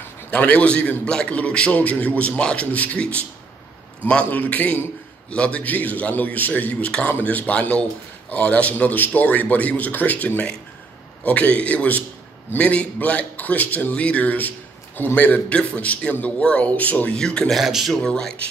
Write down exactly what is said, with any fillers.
I mean, there was even black little children who was marching the streets. Martin Luther King loved Jesus. I know you say he was communist, but I know uh, that's another story, but he was a Christian man. Okay, it was many black Christian leaders who made a difference in the world so you can have civil rights.